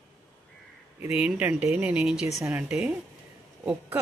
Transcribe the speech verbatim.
ఇది ఏంటంటే నేను ఏం చేశానంటే ఒక్క